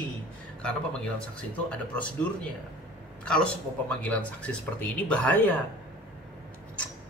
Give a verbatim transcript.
Karena pemanggilan saksi itu ada prosedurnya. Kalau semua pemanggilan saksi seperti ini bahaya.